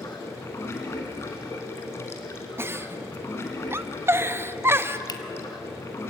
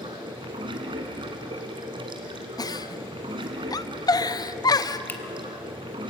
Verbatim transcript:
(no speech)